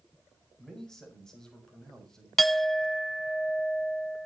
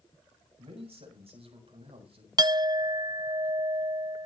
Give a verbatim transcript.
Many sentences were pronounced in